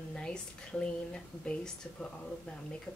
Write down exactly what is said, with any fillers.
nice clean base to put all of that makeup